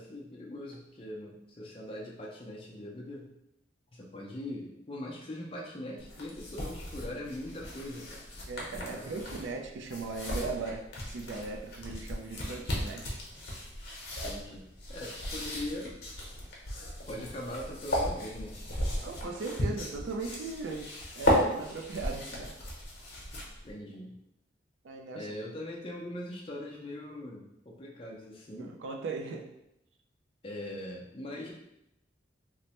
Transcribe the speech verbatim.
É perigoso, porque se você andar de patinete bêbado, você pode, por mais que seja um patinete, trinta quilômetros por hora é muita coisa, cara. É, é trotinete que chamam ainda, vai, se já é, eles chamam de trotinete. É, poderia, pode acabar atropelando alguém, né? Ah, com certeza, totalmente é, apropriado, cara. Entendi. É, eu também tenho algumas histórias meio complicadas, assim. Conta aí. É, mas